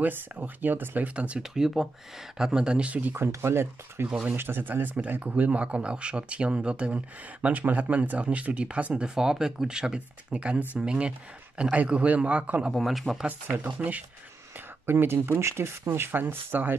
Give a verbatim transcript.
Auch hier, das läuft dann so drüber. Da hat man dann nicht so die Kontrolle drüber, wenn ich das jetzt alles mit Alkoholmarkern auch schattieren würde. Und manchmal hat man jetzt auch nicht so die passende Farbe. Gut, ich habe jetzt eine ganze Menge an Alkoholmarkern, aber manchmal passt es halt doch nicht. Und mit den Buntstiften, ich fand es da halt